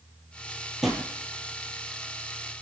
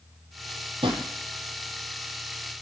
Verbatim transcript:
(no speech)